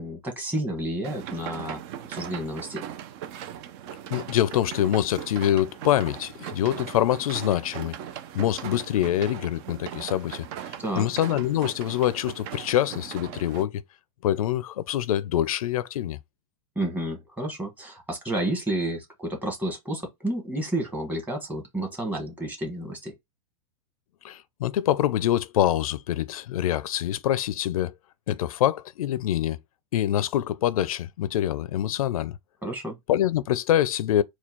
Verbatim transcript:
так сильно влияют на обсуждение новостей? Ну, дело в том, что эмоции активируют память и делают информацию значимой. Мозг быстрее реагирует на такие события. Так. Эмоциональные новости вызывают чувство причастности или тревоги, поэтому их обсуждают дольше и активнее. Мгм. Хорошо. А скажи, а есть ли какой-то простой способ, ну, не слишком увлекаться вот эмоционально при чтении новостей? Но ты попробуй делать паузу перед реакцией и спросить себя, это факт или мнение, и насколько подача материала эмоциональна. Хорошо. Полезно представить себе